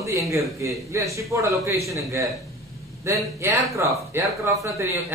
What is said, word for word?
எங்க இருக்கு இல்லையா, ஷிப்போட லொகேஷன் எங்க. தென் ஏர்கிராஃப்ட், ஏர்கிராஃப்ட்னா தெரியும்